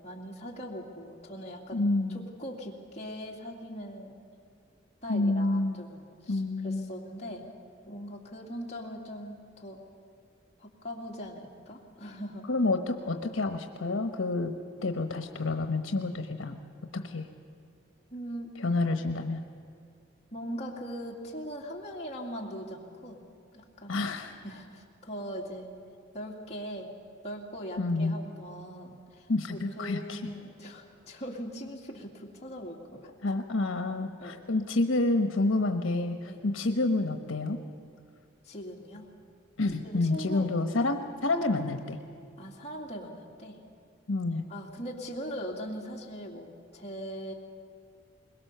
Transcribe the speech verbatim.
많이 사귀어보고 저는 약간 음. 좁고 깊게 사귀는 스타일이라 음. 좀 음. 그랬었는데 뭔가 그런 점을 좀 더 바꿔보지 않을까? 그럼 어떻게, 어떻게 하고 싶어요? 그때로 다시 돌아가면 친구들이랑 어떻게 음, 변화를 준다면? 뭔가 그 친구 한 명이랑만 놀지 않고 약간 더 이제 넓게, 넓고 얇게 음. 한번 좀 그렇고 약해. 좋은, 좋은 친구를 또 찾아볼 것 같아. 아, 아, 네. 그럼 지금 궁금한 게, 그럼 네. 지금은 어때요? 지금이요? 지금 음, 지금도 친구, 사람, 사람들 만날 때. 아, 사람들 만날 때? 음, 아, 근데 지금도 여전히 사실 뭐, 제